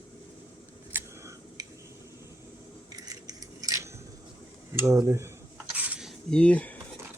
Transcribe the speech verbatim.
Далі. І